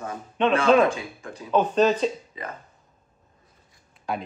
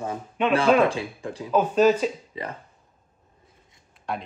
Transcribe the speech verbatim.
Um, no, no, no, no, thirteen. thirteen. Oh, thirteen? Yeah.